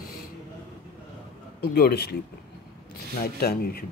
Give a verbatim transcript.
go to sleep. Night time you should